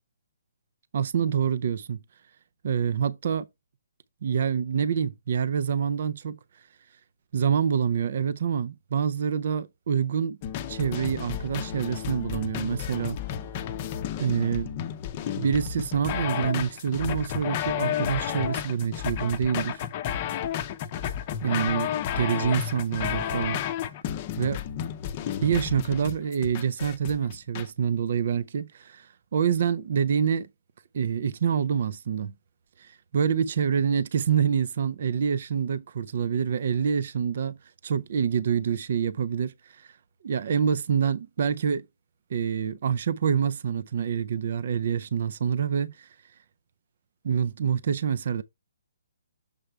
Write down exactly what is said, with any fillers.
Aslında doğru diyorsun. Ee, hatta yer, ne bileyim yer ve zamandan çok zaman bulamıyor. Evet ama bazıları da uygun çevreyi, arkadaş çevresini bulamıyor. Mesela e, birisi sanatla ilgilenmek istiyordur ama o sıradaki arkadaş çevresi buna hiç uygun değildir. Yani gerici insanlardır falan. Ve bir yaşına kadar e, cesaret edemez çevresinden dolayı belki. O yüzden dediğine e, ikna oldum aslında. Böyle bir çevrenin etkisinden insan elli yaşında kurtulabilir ve elli yaşında çok ilgi duyduğu şeyi yapabilir. Ya en basitinden belki e, ahşap oyma sanatına ilgi duyar elli yaşından sonra ve mu- muhteşem eserler.